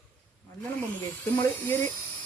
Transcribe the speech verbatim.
നല്ലോണം പൊങ്ങി. നമ്മൾ ഈ ഒരു